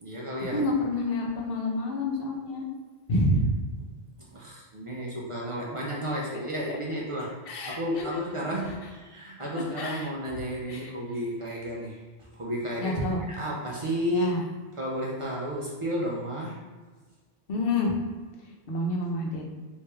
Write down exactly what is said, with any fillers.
Iya kali Aku ya. nggak pernah ngerti malam-malam soalnya. Ini suka banget banyak ngeles. Iya ini itulah. Aku aku sekarang aku sekarang mau nanya ini hobi kayak gini. Hobi kayak ya, gini. Apa sih? Ya. Kalau boleh tahu, spill dong mah. Hmm. Emangnya Mama Aden